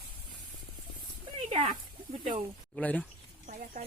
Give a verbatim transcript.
Baiklah, betul. Gulai tu.